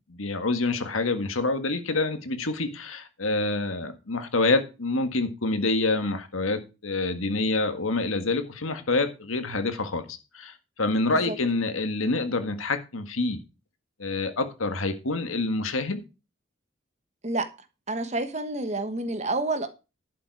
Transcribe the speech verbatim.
بيعوز ينشر حاجة بينشرها، ودليل كده أنتِ بتشوفي آآ محتويات ممكن كوميدية، محتويات آه، دينية وما إلى ذلك، وفي محتويات غير هادفة خالص. فمن رأيِك بالضبط. إن اللي نقدر نتحكم فيه آآ أكتر هيكون المشاهد؟ لأ، أنا شايفة إن لو من الأول